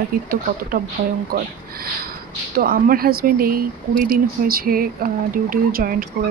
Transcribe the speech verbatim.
কিন্তু কতটা ভয়ঙ্কর। তো আমার হাজব্যান্ড এই কুড়ি দিন হয়েছে ডিউটিতে জয়েন করে